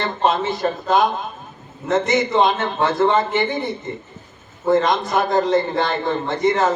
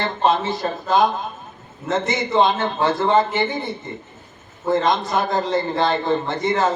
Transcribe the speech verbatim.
પામી શકતા નથી. તો આને ભજવા કેવી રીતે? કોઈ રામસાગર લઈને ગાય, કોઈ મજીરા